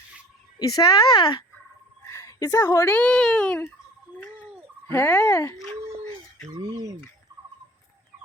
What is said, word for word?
ঈশা, ঈশা হরিণ। হ্যাঁ